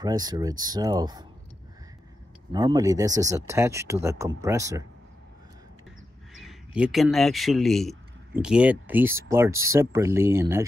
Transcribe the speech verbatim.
compressor itself. Normally this is attached to the compressor. You can actually get these parts separately and actually